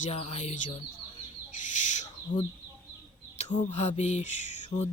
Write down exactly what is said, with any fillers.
যা আয়োজন শুদ্ধভাবে